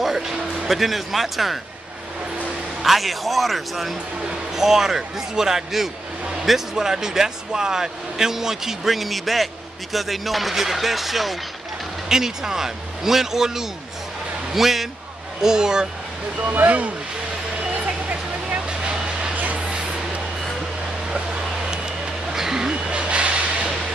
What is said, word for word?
hard. But then it's my turn. I hit harder, son. Harder. This is what I do. This is what I do. That's why M one keep bringing me back, because they know I'm gonna give the best show anytime. Win or lose. Win or lose.